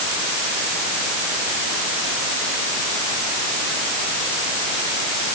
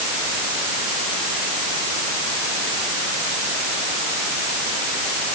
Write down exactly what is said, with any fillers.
(no speech)